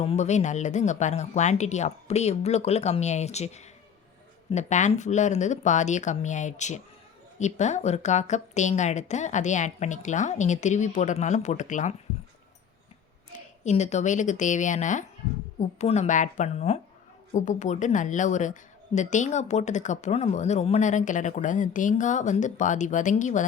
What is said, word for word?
ரொம்பவே நல்லது. இங்கே பாருங்கள் குவான்டிட்டி அப்படியே எவ்வளோக்குள்ளே கம்மியாயிடுச்சு. இந்த பேன் ஃபுல்லாக இருந்தது பாதியே கம்மியாயிடுச்சு. இப்போ ஒரு கா கப் தேங்காய் எடுத்து அதையும் ஆட் பண்ணிக்கலாம். நீங்கள் திருவி போடுறதுனாலும் போட்டுக்கலாம். இந்த துவையலுக்கு தேவையான உப்பும் நம்ம ஆட் பண்ணணும். உப்பு போட்டு நல்லா ஒரு இந்த தேங்காய் போட்டதுக்கப்புறம் நம்ம வந்து ரொம்ப நேரம் கிளறக்கூடாது. இந்த தேங்காய் வந்து பாதி வதங்கி வதங்கி